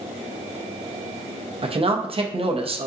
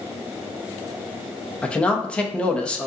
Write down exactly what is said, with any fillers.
I cannot take notice